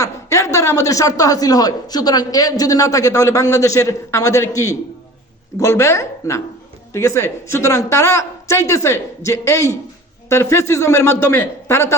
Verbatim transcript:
এর দ্বারা আমাদের স্বার্থ হাসিল হয়। সুতরাং এর যদি না থাকে তাহলে বাংলাদেশের আমাদের কি বলবে না, ঠিক আছে। সুতরাং তারা চাইতেছে যে এই তার ফ্যাসিজমের মাধ্যমে তারা